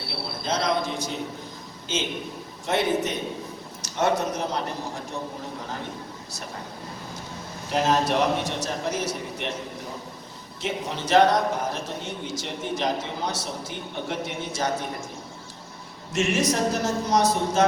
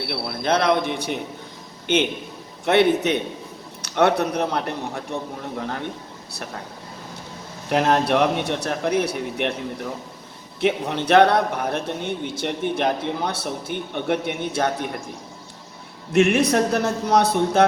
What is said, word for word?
કે વણઝારાઓ જે છે એ કઈ રીતે અર્થતંત્ર માટે મહત્વપૂર્ણ ગણાવી શકાય? તેના જવાબની ચર્ચા કરીએ છીએ વિદ્યાર્થી મિત્રો કે વણઝારા ભારતની વિચરતી જાતિઓમાં સૌથી અગત્યની જાતિ હતી. દિલ્હી સલ્તનતમાં સુલતાન